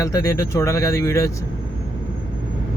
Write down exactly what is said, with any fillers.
వెళ్తుంది ఏంటో చూడాలి కదా ఈ వీడియోస్.